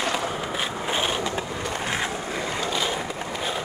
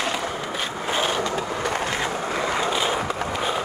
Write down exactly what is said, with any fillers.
(no speech)